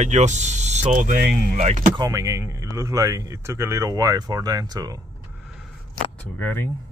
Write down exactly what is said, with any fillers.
I just saw them like coming in. It looks like it took a little while for them to to get in.